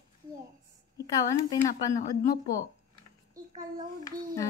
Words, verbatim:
Yes. Ikaw, anong pinapanood mo po? Nickelodeon.